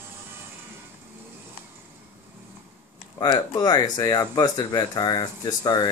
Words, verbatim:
But like I say, I busted a bad tire. I just started